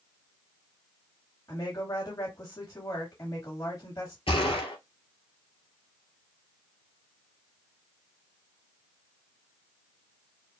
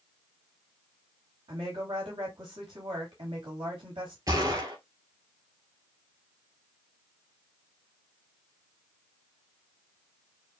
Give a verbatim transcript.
I may go rather recklessly to work and make a large investment.